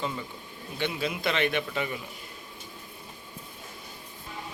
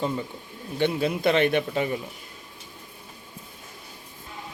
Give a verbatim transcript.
ಕೊಬೇಕು gun gun ಥರ ಇದೆ ಪಟಾಕಲು.